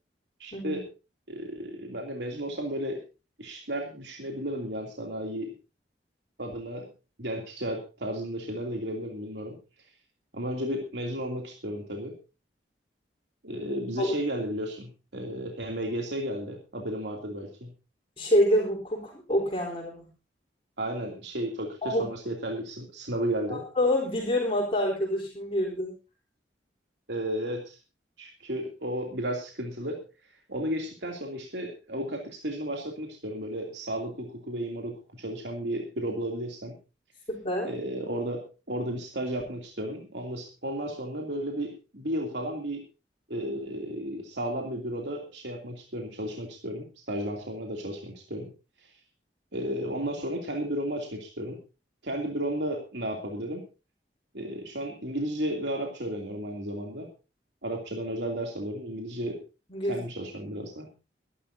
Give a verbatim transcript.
Hı İşte hı. e, ben de mezun olsam böyle işler düşünebilirim, yani sanayi adına, yani ticaret tarzında şeyler de girebilirim, bilmiyorum. Ama önce bir mezun olmak istiyorum tabii. E, bize şey Bu geldi biliyorsun. E, H M G S geldi. Haberin vardır belki. şeyde hukuk okuyanlar mı? Aynen, şey, fakülte sonrası yeterlilik sı- sınavı geldi. Aa, biliyorum, hatta arkadaşım girdi. E, evet. Çünkü o biraz sıkıntılı. Onu geçtikten sonra işte avukatlık stajını başlatmak istiyorum. Böyle sağlık hukuku ve imar hukuku çalışan bir büro bulabilirsem. Süper. Ee, orada orada bir staj yapmak istiyorum. Ondan, ondan sonra böyle bir bir yıl falan bir e, sağlam bir büroda şey yapmak istiyorum, çalışmak istiyorum. Stajdan sonra da çalışmak istiyorum. Ee, ondan sonra kendi büromu açmak istiyorum. Kendi büromda ne yapabilirim? Ee, şu an İngilizce ve Arapça öğreniyorum aynı zamanda. Arapçadan özel ders alıyorum. İngilizce kendim Güzel. çalışıyorum biraz da.